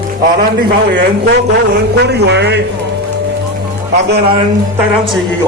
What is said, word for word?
啊，咱立法委员郭国文郭立委，啊，个咱台南市议员